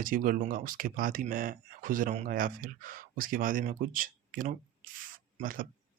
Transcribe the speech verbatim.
achieve कर लूँगा उसके बाद ही मैं खुश रहूँगा, या फिर उसके बाद ही मैं कुछ यू नो मतलब